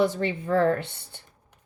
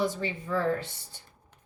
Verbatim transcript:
is reversed.